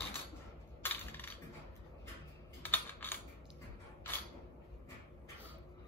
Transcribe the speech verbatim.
(no speech)